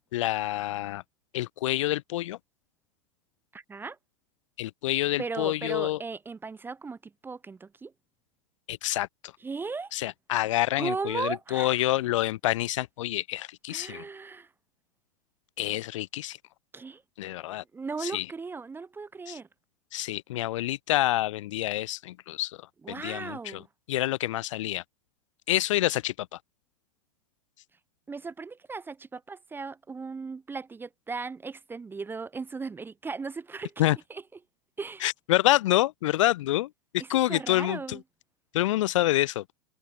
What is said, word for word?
la, el cuello del pollo, Ajá. el cuello del Pero, pero pollo, eh, empanizado como tipo Kentucky. exacto. ¿Qué? O sea, agarran el ¿Cómo? cuello del pollo, lo empanizan. Oye, es riquísimo, es riquísimo, ¿Qué? de verdad. No lo Sí, creo, no lo puedo creer. sí. Mi abuelita vendía eso incluso, vendía ¡Wow! mucho y era lo que más salía. Eso y la salchipapa. Me sorprende que la salchipapa sea un platillo tan extendido en Sudamérica. No sé por qué. ¿Verdad, no? ¿Verdad, no? Es Es como que súper todo el mundo, raro. todo el mundo sabe de eso.